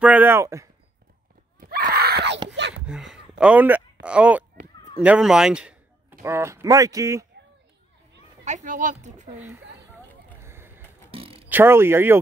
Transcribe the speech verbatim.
spread out. Oh no! Oh, never mind. Uh, Mikey. I fell off the tree. Charlie, are you okay?